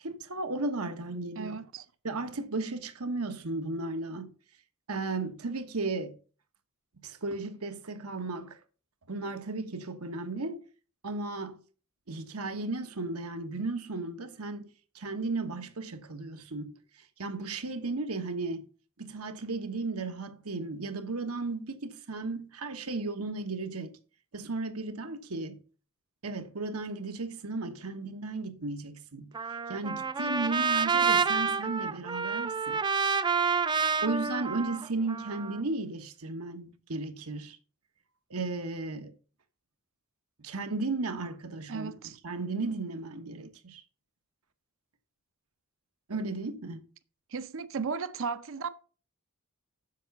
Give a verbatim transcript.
Hep ta oralardan geliyor Evet. ve artık başa çıkamıyorsun bunlarla. Eee, tabii ki psikolojik destek almak, bunlar tabii ki çok önemli ama hikâyenin sonunda, yani günün sonunda sen kendinle baş başa kalıyorsun. Yani bu şey denir ya, hani, "Bir tatile gideyim de rahatlayayım." ya da "Buradan bir gitsem her şey yoluna girecek." ve sonra biri der ki, "Evet, buradan gideceksin ama kendinden gitmeyeceksin." Yani gittiğin yeni yerde de sen senle berabersin. O yüzden önce senin kendini iyileştirmen gerekir. Eee, kendinle arkadaş olman, Evet. kendini dinlemen gerekir. Öyle değil mi? Kesinlikle. Bu arada tatilden